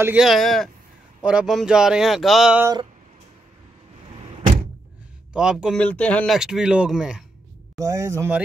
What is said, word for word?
गया है और अब हम जा रहे हैं घर। तो आपको मिलते हैं नेक्स्ट व्लॉग में गाइस। हमारी